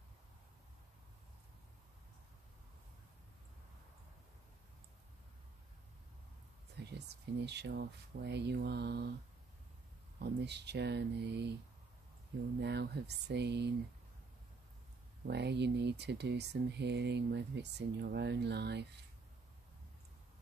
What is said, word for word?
So just finish off where you are on this journey. You'll now have seen where you need to do some healing, whether it's in your own life